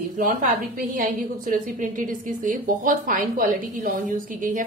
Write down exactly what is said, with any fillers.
Lawn fabric पे ही आएंगी खूबसूरत सी प्रिंटेड इसकी स्लीव, बहुत फाइन क्वालिटी की लॉन यूज की गई है।